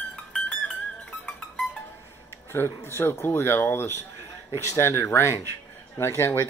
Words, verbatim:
So, it's so cool we got all this extended range. And I can't wait to